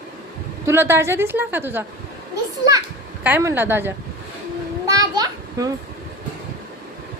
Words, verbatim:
तुला दाजा दिसला का तुझा? दिसला. काय म्हणला दाजा? दाजा हम्म